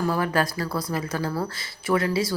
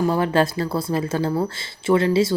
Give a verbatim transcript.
అమ్మవారి దర్శనం కోసం వెళ్తున్నాము. చూడండి